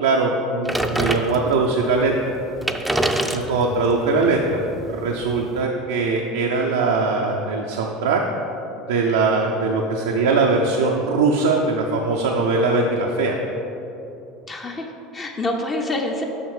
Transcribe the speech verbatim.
Claro, como a traducir la letra, cuando traduje la letra, resulta que era la, el soundtrack de, la, de lo que sería la versión rusa de la famosa novela Betty la Fea. No puede ser, ¿en serio?